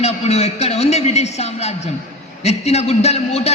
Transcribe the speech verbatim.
అప్పుడు ఎక్కడ ఉంది బ్రిటిష్ సామ్రాజ్యం? ఎత్తిన గుడ్డలు మూట